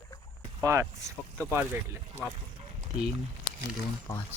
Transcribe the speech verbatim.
पाच, फक्त पाच भेटले. तीन दोन पाच.